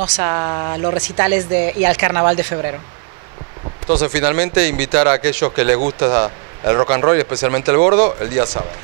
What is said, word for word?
a los recitales de, y al carnaval de febrero. Entonces finalmente invitar a aquellos que les gusta el rock and roll y especialmente el bordo el día sábado.